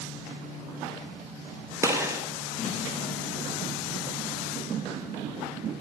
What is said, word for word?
(no speech)